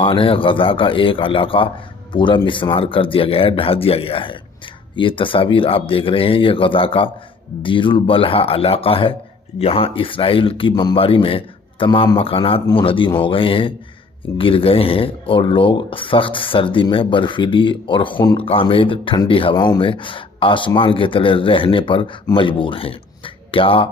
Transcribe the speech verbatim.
आने गज़ा का एक इलाका पूरा मिसमार कर दिया गया है, ढा दिया गया है। ये तस्वीर आप देख रहे हैं, ये गज़ा का दीरुल बलहा इलाका है जहाँ इसराइल की बमबारी में तमाम मकानात मुनहदम हो गए हैं, गिर गए हैं और लोग सख्त सर्दी में बर्फीली और खुनकामेद ठंडी हवाओं में आसमान के तले रहने पर मजबूर हैं। क्या